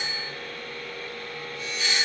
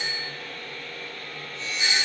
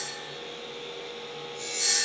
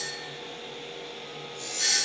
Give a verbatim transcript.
(no speech)